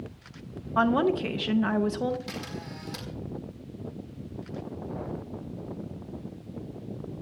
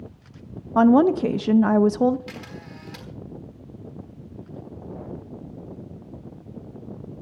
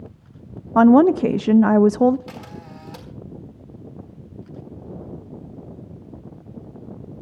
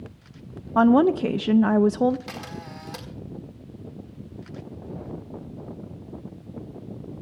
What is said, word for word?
On one occasion, I was holding